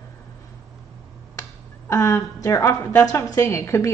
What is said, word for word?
Um, they're offer that's what I'm saying. It could be